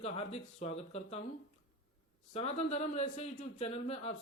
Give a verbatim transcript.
का हार्दिक स्वागत करता हूं। सनातन धर्म रहस्य यूट्यूब चैनल में आप